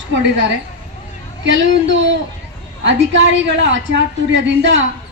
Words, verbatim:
ಕೊಂಡಿದ್ದಾರೆ. ಕೆಲವೊಂದು ಅಧಿಕಾರಿಗಳ ಅಚಾತುರ್ಯದಿಂದ